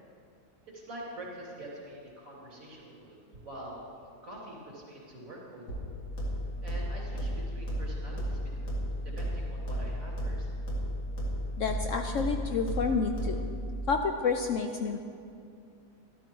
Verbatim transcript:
It's like breakfast gets me in a conversational mood, while coffee puts me into work mode. And I switch between personalities bet- depending on what I have first. That's actually true for me too. Coffee first makes me